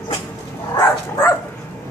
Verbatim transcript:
(no speech)